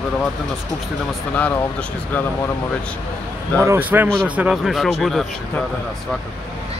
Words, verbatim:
Verovatno na skupštinama stanara ovdašnjih zgrada moramo već da... Mora o svemu da se razmišlja u budući. Da, da, da, svakako.